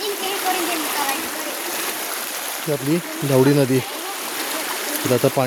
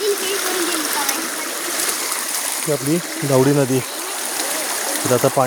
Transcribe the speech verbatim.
आपली धावडी नदी आता